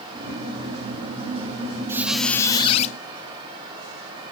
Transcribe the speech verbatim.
(no speech)